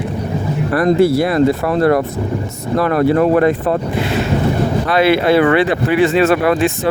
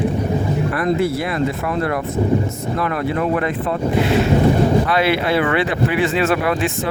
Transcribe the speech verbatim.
Andy Yan, the founder of... No, no, you know what I thought? I, I read a previous news about this